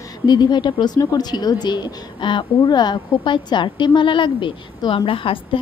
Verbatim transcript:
দিদিভাইটা প্রশ্ন করছিল যে ওর খোপায় চারটে মালা লাগবে। তো আমরা হাসতে